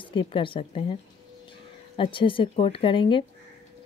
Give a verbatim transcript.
Skip कर सकते हैं। अच्छे से कोट करेंगे।